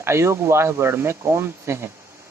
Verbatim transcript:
अयोग्यवाह वर्ण में कौन से हैं?